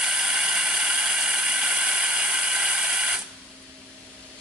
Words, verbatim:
(no speech)